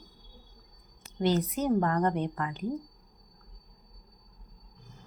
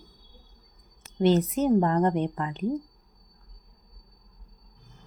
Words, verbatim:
వేసి బాగా వేపాలి.